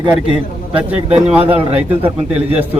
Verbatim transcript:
గారికి ప్రత్యేక ధన్యవాదాలు రైతుల తరపున తెలియజేస్తూ